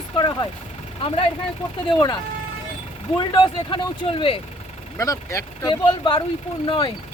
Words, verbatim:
করা হয় আমরা এখানে করতে দেব না। বুলডোজ এখানেও চলবে ম্যাডাম, একটা কেবল বারুইপুর নয়।